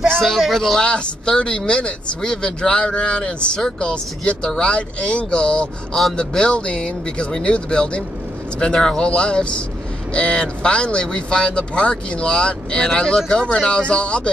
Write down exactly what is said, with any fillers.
So it. For the last thirty minutes, we have been driving around in circles to get the right angle on the building because we knew the building. It's been there our whole lives. And finally, we find the parking lot, and I look over and I was all, I'll